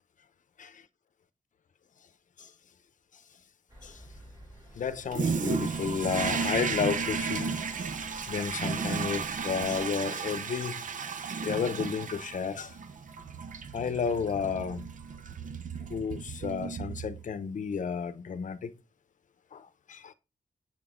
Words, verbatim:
That sounds beautiful. Uh, I'd love to see them sometime if uh, you're every ever willing to share. I love uh, whose uh, sunset can be uh, dramatic.